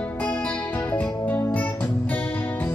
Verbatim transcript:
(no speech)